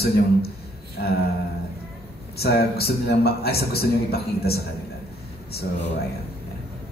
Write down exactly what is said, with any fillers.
gusto nyong uh, sa gusto nilang ay sa gusto nyong ipakita sa kanila. So ayan.